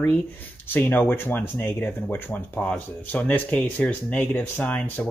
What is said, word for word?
so you know which one's negative and which one's positive. So in this case, here's the negative sign, so